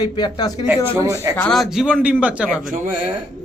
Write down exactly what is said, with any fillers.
এই পেয়ারটা আজকে নিতে পারবেন, সারা জীবন ডিম বাচ্চা পাবেন।